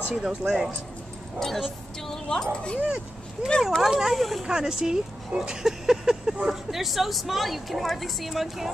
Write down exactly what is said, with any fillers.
See those legs. Do a little, do a little walk? Yeah, yeah, you are. Now you can kind of see. They're so small you can hardly see them on camera.